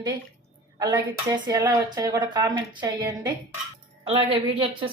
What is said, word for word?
అలాగే చేసి ఎలా వచ్చాయో కూడా కామెంట్ చేయండి. అలాగే వీడియో చూసి